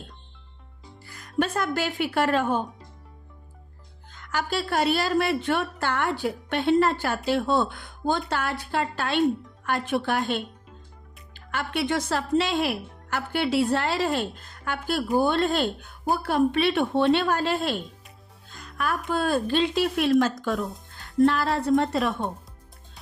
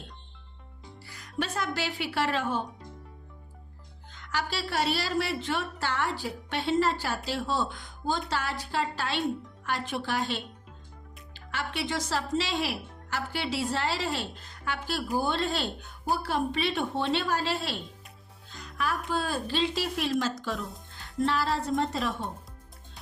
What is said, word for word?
बस आप बेफिक्र रहो। आपके करियर में जो ताज पहनना चाहते हो वो ताज का टाइम आ चुका है। आपके जो सपने हैं, आपके डिज़ायर है, आपके गोल है, वो कंप्लीट होने वाले हैं। आप गिल्टी फील मत करो, नाराज़ मत रहो।